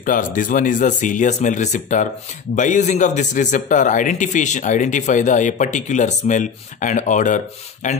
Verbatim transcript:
This one is the Celia smell receptor. By using of this receptor, identification identify the a particular smell and odor. And